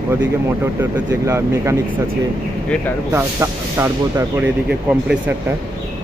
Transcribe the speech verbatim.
ওদিকে মোটর টোটর যেগুলো মেকানিক্স আছে, টার্বো, তারপর এদিকে কম্প্রেসারটা